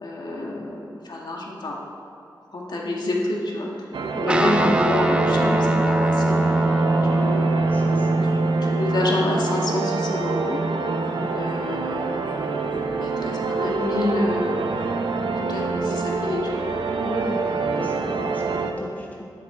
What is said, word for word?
Heu, faire de l'argent, enfin, rentabiliser le truc, tu vois? Donc maintenant, je commence à faire passer du coup d'agent à cinq cents six cents euros. Heu, il te reste quand même mille, heu, quatre mille, sept mille, tu vois? Ouais, ouais, c'est c'est pas top du tout.